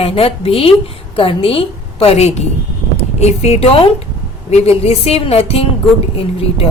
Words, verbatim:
मेहनत भी करनी पड़ेगी. If we don't, we will receive nothing good in return.